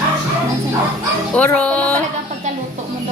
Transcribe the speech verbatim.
Oro. Talagang pagkaluto mo